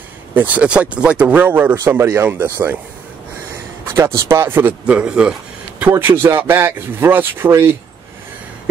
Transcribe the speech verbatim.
It's it's like like the railroad or somebody owned this thing. It's got the spot for the, the, the torches out back. It's rust free.